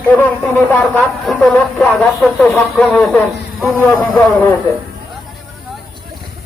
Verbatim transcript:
এবং তিনি তার কাঙ্ক্ষিত লক্ষ্যে আঘাত করতে সক্ষম হয়েছেন, তিনিও বিজয়ী হয়েছেন।